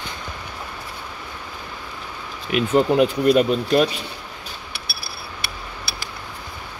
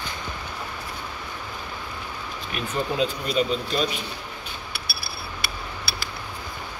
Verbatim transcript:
Et une fois qu'on a trouvé la bonne cote,